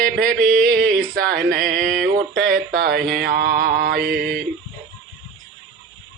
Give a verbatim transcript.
भीषण उठत हैं आई।